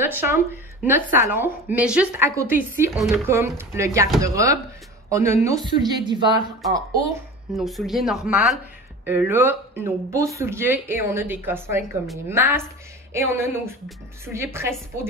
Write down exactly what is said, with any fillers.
Notre chambre, notre salon, mais juste à côté ici, on a comme le garde-robe. On a nos souliers d'hiver en haut, nos souliers normaux. Euh, là, nos beaux souliers et on a des cossins comme les masques. Et on a nos souliers principaux